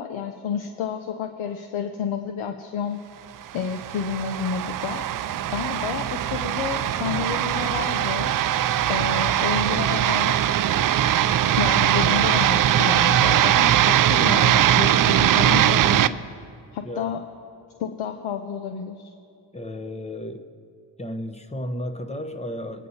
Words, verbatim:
Yani sonuçta sokak yarışları temalı bir aksiyon e, filmi yine bu da. Ben de bayağı başarılı sahneleri vardı. E, Olduğunu Ya hatta çok daha fazla olabilir. eee, yani şu ana kadar aya-